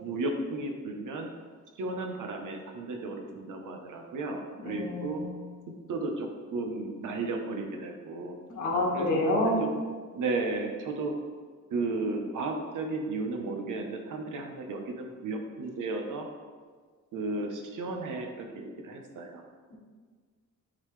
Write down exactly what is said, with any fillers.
무역풍이 불면 시원한 바람에 상대적으로 분다고 하더라고요. 그리고 네. 습도도 쪼끔 날려 버리게 되고 아 그래서 사람들이 좀 그래요? 네 저도 그 과학적인 이유는 모르겠는데 사람들이 항상 "여기는 무역풍 제여서 그 시원해." 그렇게 얘기를 했어요.